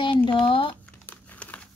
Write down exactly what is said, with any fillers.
sendok.